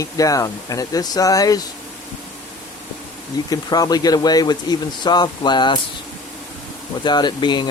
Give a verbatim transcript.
down. And at this size, you can probably get away with even soft glass without it being